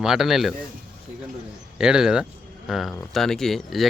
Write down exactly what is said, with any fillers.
మటనే లేదు ఏడ లేదా మొత్తానికి